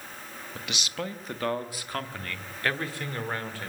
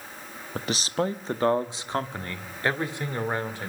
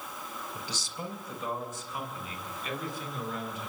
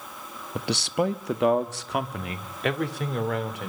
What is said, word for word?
But despite the dog's company, everything around him